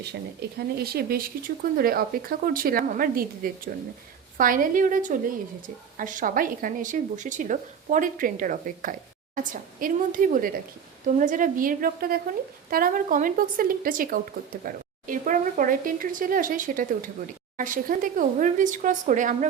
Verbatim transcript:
স্টেশনে। এখানে এসে বেশ কিছুক্ষণ ধরে অপেক্ষা করছিলাম আমার দিদিদের জন্য। ফাইনালি ওরা চলেই এসেছে আর সবাই এখানে এসে বসেছিল পরের ট্রেনটার অপেক্ষায়। আচ্ছা, এর মধ্যেই বলে রাখি, তোমরা যারা বিয়ের ব্লগটা দেখোনি তারা আমার কমেন্ট বক্সের লিঙ্কটা চেক আউট করতে পারো। এরপর আমরা পরের ট্রেনটা চলে আসে, সেটাতে উঠে পড়ি আর সেখান থেকে ওভারব্রিজ ক্রস করে আমরা